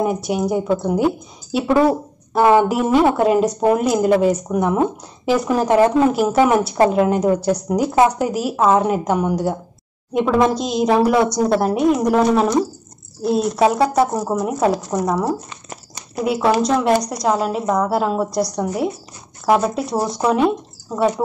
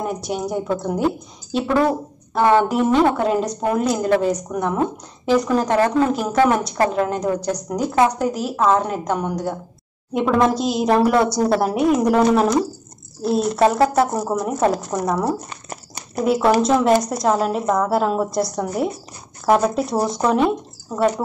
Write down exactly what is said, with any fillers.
అనేది చేంజ్ అయిపోతుంది. ఇప్పుడు దీన్ని ఒక రెండు స్పూన్లు ఇందులో వేసుకుందాము. వేసుకున్న తర్వాత మనకి ఇంకా మంచి కలర్ అనేది వచ్చేస్తుంది. కాస్త ఇది ఆరనిద్దాం ముందుగా. ఇప్పుడు మనకి ఈ రంగులో వచ్చింది కదండి, ఇందులోనే మనం ఈ కలకత్తా కుంకుమని కలుపుకుందాము. ఇది కొంచెం వేస్తే చాలండి, బాగా రంగు వచ్చేస్తుంది. కాబట్టి చూసుకొని ఒక టూ